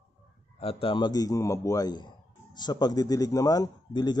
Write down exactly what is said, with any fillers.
at uh, magiging mabuhay. Sa pagdidilig naman, diligan